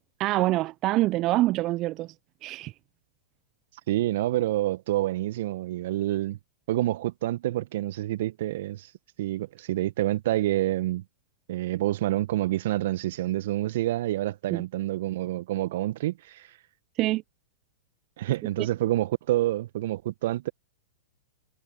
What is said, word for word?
Ah, bueno, bastante, no vas mucho a conciertos. Sí, no, pero estuvo buenísimo. Igual fue como justo antes porque no sé si te diste, si, si te diste cuenta que eh, Post Malone como que hizo una transición de su música y ahora está Mm. cantando como, como country. Sí, sí, sí. Entonces fue como justo, fue como justo antes.